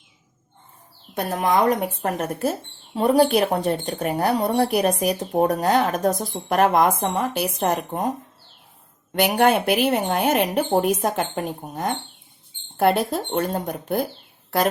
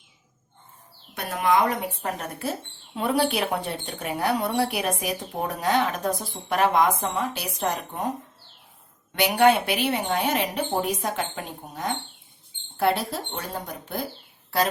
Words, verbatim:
இப்போ இந்த மாவில் மிக்ஸ் பண்ணுறதுக்கு முருங்கைக்கீரை கொஞ்சம் எடுத்துருக்குறேங்க. முருங்கைக்கீரை சேர்த்து போடுங்க. அடை தோசை சூப்பராக வாசமாக டேஸ்ட்டாக இருக்கும். வெங்காயம், பெரிய வெங்காயம் ரெண்டு பொடிசாக கட் பண்ணிக்கோங்க. கடுகு, உளுந்தம்பருப்பு,